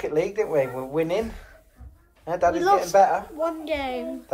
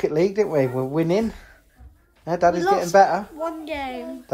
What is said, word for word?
League, didn't we? We're winning. Now Daddy's getting better. One game.